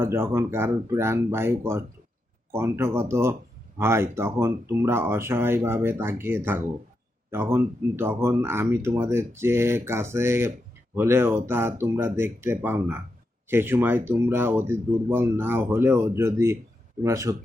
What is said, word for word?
যখন কারোর প্রাণবায়ু কণ্ঠগত হয় তখন তোমরা অসহায়ভাবে তাকিয়ে থাকো। তখন তখন আমি তোমাদের চেয়ে কাছে হলেও তা তোমরা দেখতে পাও না। সে সময় তোমরা অতি দুর্বল না হলেও যদি তোমরা সত্য